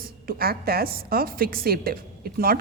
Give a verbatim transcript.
to act as a fixative. It not